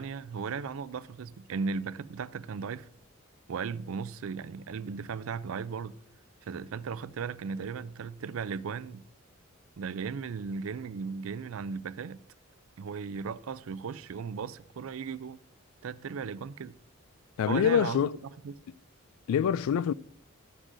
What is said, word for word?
هو لعب على نقط ضعف الخصم، ان الباكات بتاعتك كان ضعيف، وقلب ونص يعني قلب الدفاع بتاعك ضعيف برضه. ف- فانت لو خدت بالك ان تقريبا تلات ارباع الاجوان ده جايين من جايين من جايين من عند الباكات. هو يرقص ويخش يقوم باص الكرة يجي جول. تلات ارباع الاجوان كده. طب هو ليه لعب على نقط برشلونه ضعف الخصم. ليه برشلونه في